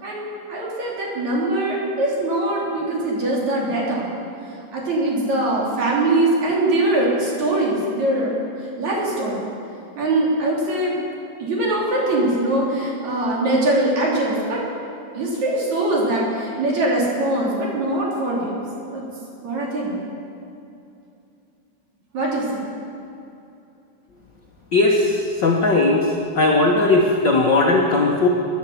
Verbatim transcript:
And I would say that number is not, you can say, just the data. I think it's the families and their stories, their life story. And I would say human often thinks, you know, uh, nature will adjust, but history shows that nature responds, but not forgives. That's what I think. What is it? Yes, sometimes I wonder if the modern comfort